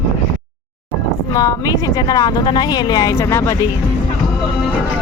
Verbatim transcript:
ꯃꯤꯁꯤꯡꯁꯦ ꯅꯔꯥꯟꯗꯣꯗꯅ ꯍꯦꯜꯂꯦ ꯍꯥꯏ ꯆꯠꯅꯕꯗꯤ